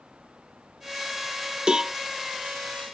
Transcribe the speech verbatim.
(no speech)